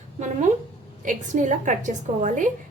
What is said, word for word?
మనము ఎగ్స్ని ఇలా కట్ చేసుకోవాలి.